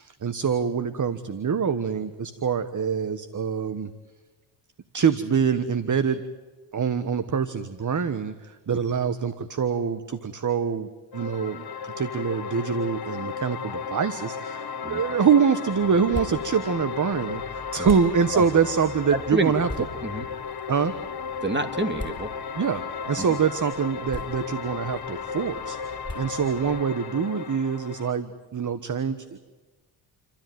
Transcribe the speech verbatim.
And so when it comes to Neuralink, as far as um, chips being embedded on, on a person's brain that allows them control to control, you know, particular digital and mechanical devices, who wants to do that? Who wants a chip on their brain? To, and so that's something that you're going to have to, mm-hmm. huh? They're not too many people. Yeah, and so that's something that, that you're going to have to force. And so one way to do it is, is like, you know, change